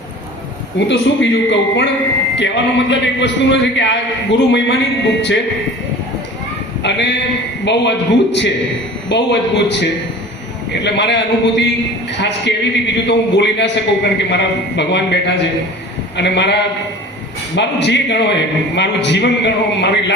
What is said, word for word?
હું તો શું બીજું કહું, પણ કહેવાનો મતલબ એક વસ્તુનો છે કે આ ગુરુ મહિમાની જ બુક છે અને બહુ અદ્ભુત છે, બહુ અદ્ભુત છે. એટલે મારે અનુભૂતિ ખાસ કહેવી હતી, બીજું તો હું બોલી ના શકું કારણ કે મારા ભગવાન બેઠા છે અને મારા મારું જે ગણો એ મારું જીવન ગણો, મારી